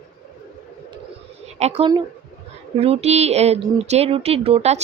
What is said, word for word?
এখন রুটি যে রুটির ডোটা